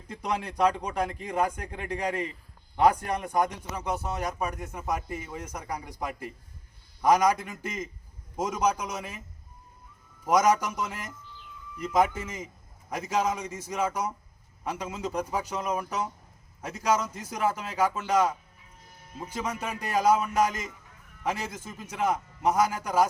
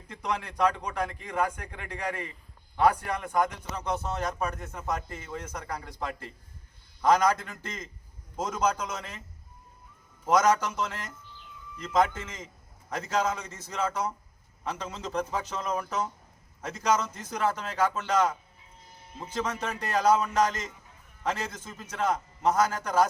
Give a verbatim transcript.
వ్యక్తిత్వాన్ని చాటుకోవటానికి రాజశేఖర రెడ్డి గారి ఆశయాలను సాధించడం కోసం ఏర్పాటు చేసిన పార్టీ వైఎస్ఆర్ కాంగ్రెస్ పార్టీ. ఆనాటి నుండి పోరుబాటలోనే పోరాటంతోనే ఈ పార్టీని అధికారంలోకి తీసుకురావటం, అంతకుముందు ప్రతిపక్షంలో ఉండటం, అధికారం తీసుకురావటమే కాకుండా ముఖ్యమంత్రి అంటే ఎలా ఉండాలి అనేది చూపించిన మహానేత రాజశేఖర